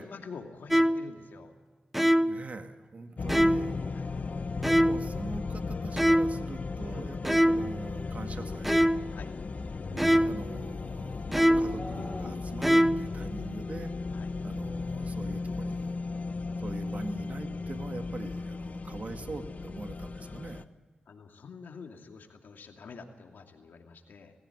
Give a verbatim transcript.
枠を超えてるんですよ。ねえ、本当に。でもその方たちからすると、やっぱり感謝祭、はい、あの家族が集まるっていうタイミングで、はい、あのそういうところに、そういう場にいないっていうのはやっぱりあのかわいそうって思われたんですかね。あのそんな風な過ごし方をしちゃダメだっておばあちゃんに言われまして。